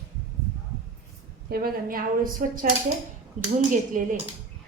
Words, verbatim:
हे बघा मी आवळे स्वच्छ असे धुवून घेतलेले